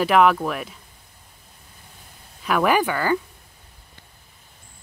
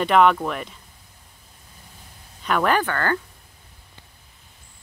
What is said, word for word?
the dogwood. However,